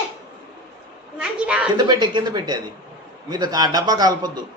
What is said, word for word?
కింద పెట్టే కింద పెట్టే అది మీరు ఆ డబ్బా కాల్పొద్దు.